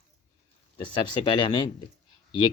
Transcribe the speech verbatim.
तो सबसे पहले हमें ये